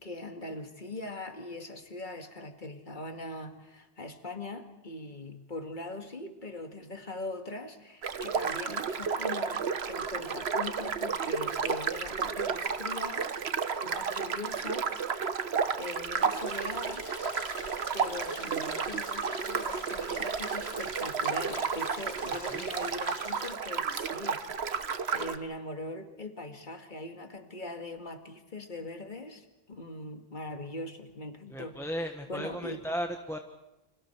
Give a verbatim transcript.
que Andalucía y esas ciudades caracterizaban a, a España y por un lado sí, pero te has dejado otras que también son como el contrapunto porque es la parte más fría, más lluviosa, eh, más soleada, pero también es espectacular. De hecho, yo quería ir aquí porque sí, eh, me enamoró el paisaje, hay una cantidad de matices de verdes mmm, maravillosos, me ¿Me encantó. puede, me puede Bueno, y comentar cuál